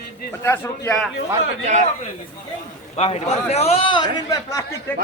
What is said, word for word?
પચાસ રૂપિયા બાર પચાસ પ્લાસ્ટિક